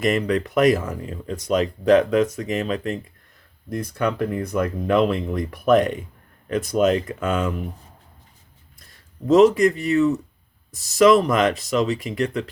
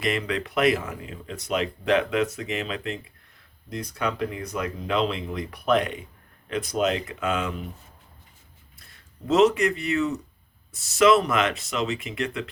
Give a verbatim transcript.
game they play on you. It's like that. That's the game I think these companies like knowingly play. It's like, um, we'll give you so much so we can get the